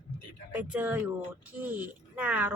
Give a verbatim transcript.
ไปเจออยู่ที่หน้า